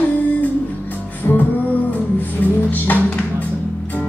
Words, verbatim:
for the future.